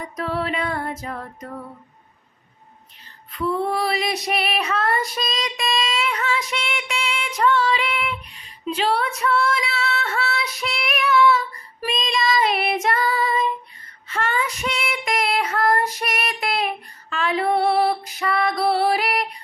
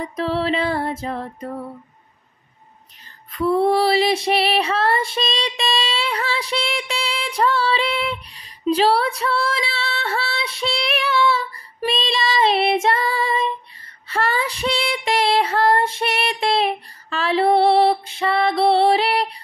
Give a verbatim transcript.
যাতনা যত ফুল সে হাসিতে হাসিতে ঝরে জোছনা হাসিয়া মিলায় যায় হাসিতে হাসিতে আলোক সাগরে